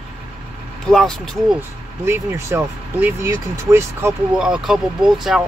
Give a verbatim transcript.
Pull out some tools. Believe in yourself. Believe that you can twist a couple, a couple bolts out